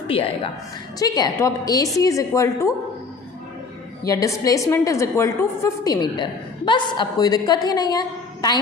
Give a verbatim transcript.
Fifty आएगा, ठीक है। तो अब ए सी इज इक्वल टू या displacement is equal to fifty metre, बस अब कोई दिक्कत ही नहीं है।